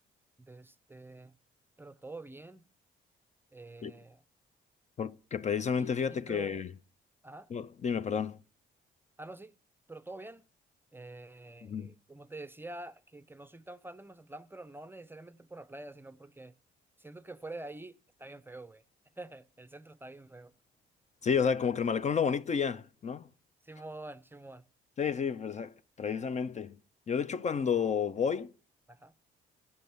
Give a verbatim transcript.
De este, pero todo bien. Eh, Porque precisamente sí, fíjate pero, que... ajá. no, dime, perdón. Ah, no, sí, pero todo bien. Ujú. Eh, como te decía, que, que no soy tan fan de Mazatlán, pero no necesariamente por la playa, sino porque siento que fuera de ahí está bien feo, güey. El centro está bien feo. Sí, o sea, como que el malecón es lo bonito y ya, ¿no? Simón, Simón. Sí, sí, pues, eh, precisamente. Yo de hecho cuando voy, Ajá.